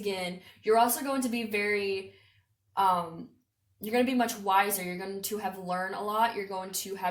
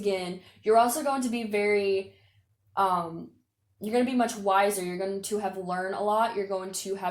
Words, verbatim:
Again, you're also going to be very, um, you're going to be much wiser. You're going to have learned a lot. You're going to have